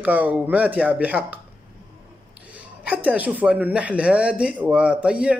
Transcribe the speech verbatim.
وماتعة بحق. حتى أشوف أنه النحل هادئ وطيع.